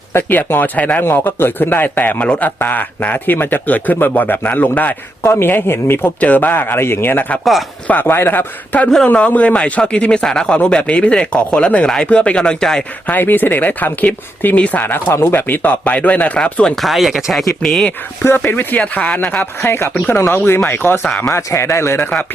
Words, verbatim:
ตะเกียบงอใช้แล้วงอก็เกิดขึ้นได้แต่มาลดอัตรานะที่มันจะเกิดขึ้นบ่อยๆแบบนั้นลงได้ก็มีให้เห็นมีพบเจอบ้างอะไรอย่างเงี้ยนะครับก็ฝากไว้นะครับท่านเพื่อนน้องๆมือใหม่ชอบคลิปที่มีสาระความรู้แบบนี้พี่เสด็จขอคนละหนึ่งไลค์เพื่อเป็นกำลังใจให้พี่เสด็จได้ทำคลิปที่มีสาระความรู้แบบนี้ต่อไปด้วยนะครับส่วนใครอยากจะแชร์คลิปนี้เพื่อเป็นวิทยาทานนะครับให้กับเพื่อนๆน้องๆมือใหม่ก็สามารถแชร์ได้เลยนะครับ